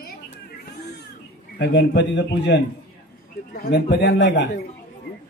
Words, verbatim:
गणपतीचं पूजन गणपती आणलाय का?